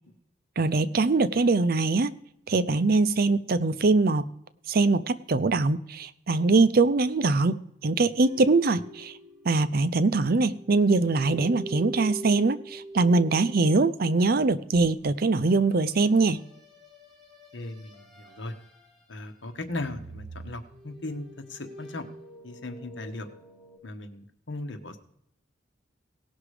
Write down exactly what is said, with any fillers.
Rồi để tránh được cái điều này á, thì bạn nên xem từng phim một, xem một cách chủ động. Bạn ghi chú ngắn gọn những cái ý chính thôi. Và bạn thỉnh thoảng này nên dừng lại để mà kiểm tra xem á, là mình đã hiểu và nhớ được gì từ cái nội dung vừa xem nha. Ok, mình hiểu rồi. Và có cách nào để mà chọn lọc thông tin thật sự quan trọng khi xem phim tài liệu mà mình không để bỏ